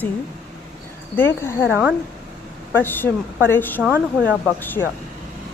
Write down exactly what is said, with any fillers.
ਸੀ। ਦੇਖ ਹੈਰਾਨ ਪਰੇਸ਼ਾਨ ਹੋਇਆ ਬਖਸ਼ਿਆ